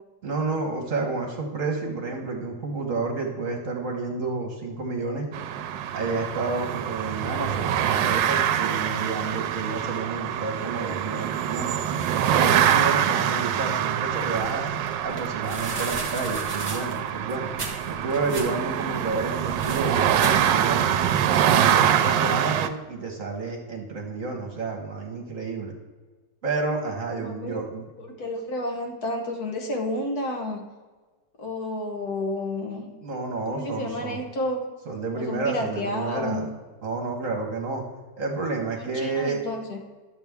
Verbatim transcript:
No, no, o sea, con esos precios, por ejemplo, que un computador que puede estar valiendo cinco millones haya estado en Amazon, me parece definitivamente que iba a salir un mercado como de mil quinientos. Entonces, conseguir esa, esa fecha te da aproximadamente la mitad y eso es bueno, eso es bueno. Estuve averiguando un computador en promedio de cinco millones y lo buscas en Amazon y te sale en tres millones, o sea, una vaina increíble. Pero, ajá, yo, No, pero yo, ¿por qué los rebajan tanto? ¿Son de segunda? ¿O no, no, cómo es que se son, llaman son, estos? son de ¿O son primera, son de pirateados? primera. No, no, claro que no. El problema es Son chinos que entonces.